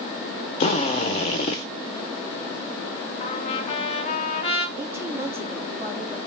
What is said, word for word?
eighteen months ago, probably.